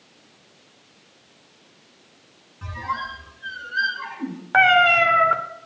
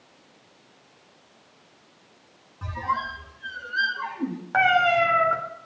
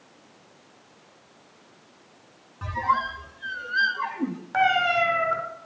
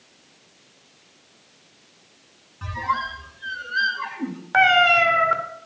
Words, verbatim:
(no speech)